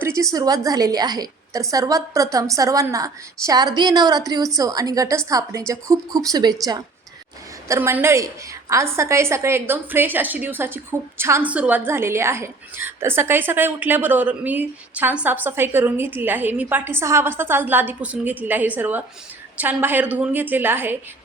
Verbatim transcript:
नवरात्रीची सुरुवात झालेली आहे. तर सर्वात प्रथम सर्वांना शारदीय नवरात्री उत्सव आणि घटस्थापनेच्या खूप खूप शुभेच्छा. तर मंडळी, आज सकाळी सकाळी एकदम फ्रेश अशी दिवसाची खूप छान सुरुवात झालेली आहे. तर सकाळी सकाळी उठल्याबरोबर मी छान साफसफाई करून घेतलेली आहे. मी पाठी सहा वाजताच आज लादी पुसून घेतलेली आहे. सर्व छान बाहेर धुवून घेतलेलं आहे.